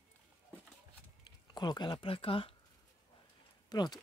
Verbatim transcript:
Colocar ela pra cá. Pronto.